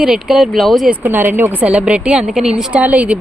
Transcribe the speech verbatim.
red colour blouse వేసుకున్నారండి ఒక celebrity, అందుకని ఇన్స్టాలో ఇది